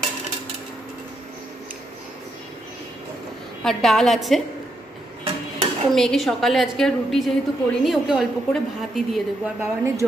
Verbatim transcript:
আর ডাল আছে। তো মেয়েকে সকালে আজকে আর রুটি যেহেতু করিনি, ওকে অল্প করে ভাতই দিয়ে দেবো। আর বাবানের